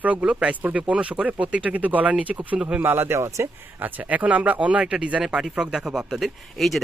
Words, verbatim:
ফ্রকগুলো price পড়বে পনেরোশো করে, প্রত্যেকটা কিন্তু গলার নিচে খুব সুন্দরভাবে মালা দেওয়া আছে। আচ্ছা, এখন আমরা অন্য একটা ডিজাইনের পার্টি ফ্রক দেখাবো আপনাদের। এই যে